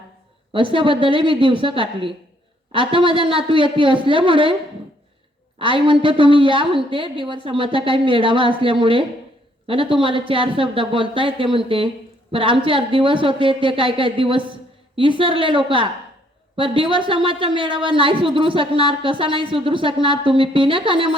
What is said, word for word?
अशाबद्दल मी दिवस काढली. आता माझ्या नातू येते असल्यामुळे आई म्हणते तुम्ही या म्हणते, दिवर समाजाचा काही मेळावा असल्यामुळे आणि तुम्हाला चार शब्द बोलता येते म्हणते. पण आमचे दिवस होते ते काय काय दिवस विसरले लोक. पण दिवर समाजचा मेळावा नाही सुधरू शकणार, कसा नाही सुधरू शकणार. तुम्ही पिण्या खाण्या